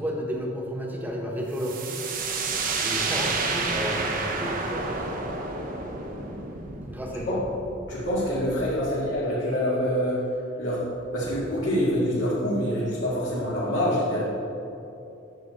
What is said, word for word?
La boîte de développement informatique arrive à réduire le coût. Grâce à quoi? Je pense qu'elle le ferait grâce à l'I A, elle réduirait leur, euh, leur... Parce que, ok, ils réduisent leur coût, mais ils réduisent pas forcément leur marge.